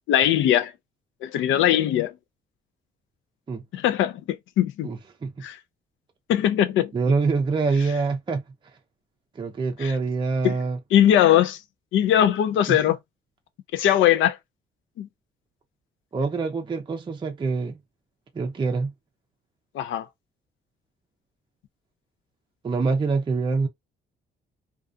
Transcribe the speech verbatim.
La India. Definida la India. Mm. Yo creo que yo crearía. Creo que yo crearía. India dos. India dos punto cero. Que sea buena. Puedo crear cualquier cosa, o sea, que, que yo quiera. Ajá. Una máquina que vea